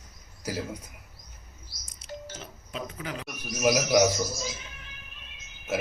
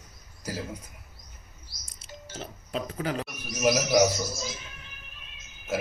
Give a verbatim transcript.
తెలియపరుస్తున్నాం. పట్టుకున్న సినిమానే రాస్తాం.